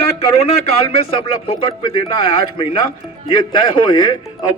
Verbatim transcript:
Corona काल में सब लोग फोकट पे देना है आठ महीना, ये तय हो है।